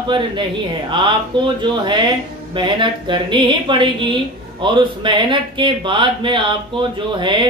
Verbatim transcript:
पर नहीं है, आपको जो है मेहनत करनी ही पड़ेगी और उस मेहनत के बाद में आपको जो है